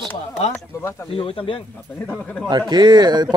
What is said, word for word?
Papá, ¿ah? Sí, yo voy también. Aquí...